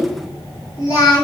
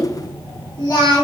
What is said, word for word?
land